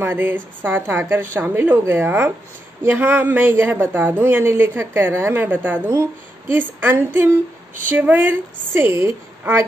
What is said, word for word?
हमारे साथ आकर शामिल हो गया। यहाँ मैं यह बता दूं, यानी लेखक कह रहा है मैं बता दूं कि इस अंतिम शिविर से आगे